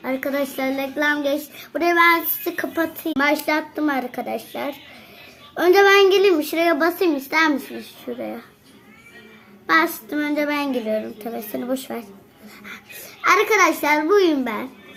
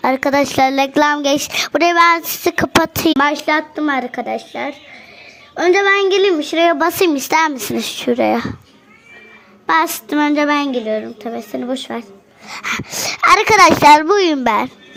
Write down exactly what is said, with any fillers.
Arkadaşlar reklam geç. Burayı ben sizi kapatayım. Başlattım arkadaşlar. Önce ben geleyim. Şuraya basayım, ister misiniz şuraya? Bastım. Önce ben geliyorum. Tabii seni boş ver. Arkadaşlar buyum ben.